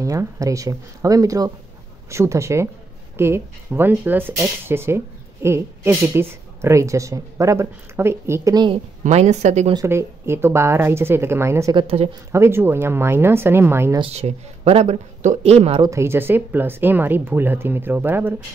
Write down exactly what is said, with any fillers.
અહીંયા રહેશે। હવે મિત્રો શું થશે કે વન પ્લસ એક્સ જે છે એ એઝ ઇટ ઇઝ રહી જશે, બરાબર। હવે એકને માઇનસ સાથે ગુણશો એટલે એ તો બહાર આવી જશે, એટલે કે માઇનસ એક જ થશે। હવે જુઓ અહીંયા માઇનસ અને માઇનસ છે, બરાબર, તો એ મારો થઈ જશે પ્લસ, એ મારી ભૂલ હતી મિત્રો, બરાબર।